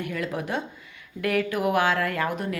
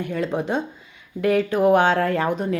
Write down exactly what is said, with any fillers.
ಹೇಳ್ಬೋದು. ಡೇಟು ವಾರ ಯಾವುದೂ